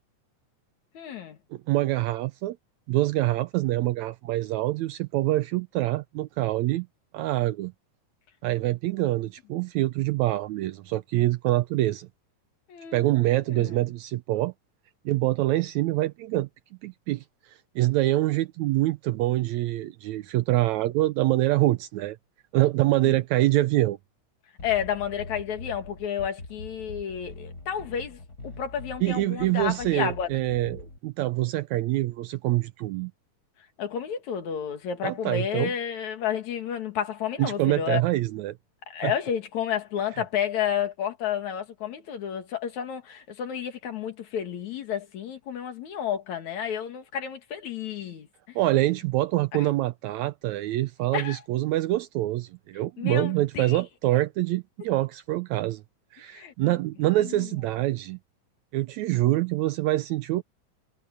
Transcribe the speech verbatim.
Hum, Uma garrafa, duas garrafas, né? Uma garrafa mais alta e o cipó vai filtrar no caule a água. Aí vai pingando, tipo um filtro de barro mesmo, só que com a natureza. A gente pega um metro, dois hum. metros de cipó e bota lá em cima e vai pingando, pique, pique, pique. Isso daí é um jeito muito bom de, de filtrar a água da maneira roots, né? Da maneira cair de avião. É, da maneira cair de avião, porque eu acho que talvez o próprio avião E, tenha e, e algumas garrafas de você, água. é, então, você é carnívoro, você come de tudo. Eu como de tudo. Se é pra Ah, tá, então comer, a gente não passa fome, a não, gente meu come filho. até a É, raiz, né? é, a gente come as plantas, pega, corta o negócio, come tudo. Eu só, eu só não, eu só não iria ficar muito feliz assim e comer umas minhocas, né? Aí eu não ficaria muito feliz. Olha, a gente bota um Hakuna Matata e fala viscoso, mas gostoso. Eu Meu mando, a gente faz uma Deus! torta de nhoque, se for o caso. Na, na necessidade, eu te juro que você vai sentir o